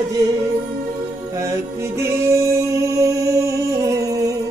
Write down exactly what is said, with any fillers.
एक दिन